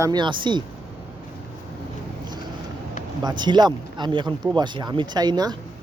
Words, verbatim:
আমি আসি বা ছিলাম, আমি এখন প্রবাসী। আমি চাই না